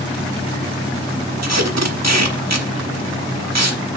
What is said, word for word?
(no speech)